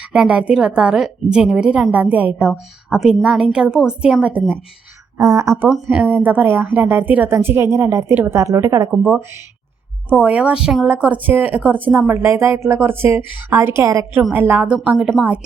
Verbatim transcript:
രണ്ടായിരത്തി ഇരുപത്തി ആറ് ജനുവരി രണ്ടാം തീയതി ആയിട്ടോ. അപ്പോൾ ഇന്നാണ് എനിക്കത് പോസ്റ്റ് ചെയ്യാൻ പറ്റുന്നത്. അപ്പോൾ എന്താ പറയുക, രണ്ടായിരത്തി ഇരുപത്തഞ്ച് കഴിഞ്ഞ് രണ്ടായിരത്തി ഇരുപത്തി ആറിലോട്ട് കിടക്കുമ്പോൾ പോയ വർഷങ്ങളിലെ കുറച്ച് കുറച്ച് നമ്മളുടേതായിട്ടുള്ള കുറച്ച് ആ ഒരു ക്യാരക്ടറും എല്ലാതും അങ്ങോട്ട് മാറ്റി